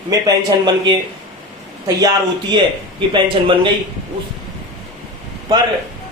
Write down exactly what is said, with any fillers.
में पेंशन बन के तैयार होती है कि पेंशन बन गई, उस पर